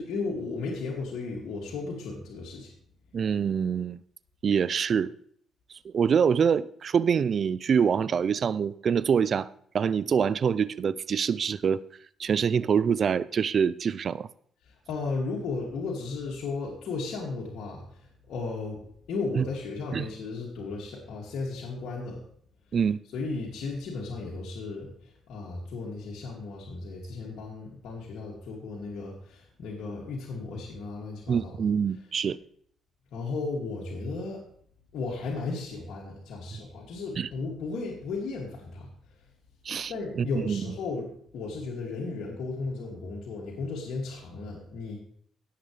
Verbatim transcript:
因为我没体验过，所以我说不准这个事情。嗯，也是。我觉得，我觉得说不定你去网上找一个项目跟着做一下，然后你做完之后你就觉得自己适不适合全身心投入在就是技术上了。呃，如果如果只是说做项目的话，呃，因为我在学校里面其实是读了相啊、C S 相关的，嗯所以其实基本上也都是啊、做那些项目啊什么之类。之前帮帮学校做过那个那个预测模型啊，乱七八嗯糟的。嗯，是。然后我觉得我还蛮喜欢的，讲实话，就是不不会不会厌烦它。但有时嗯候我是觉得人与人沟通的这种工作，你工作时间长了，你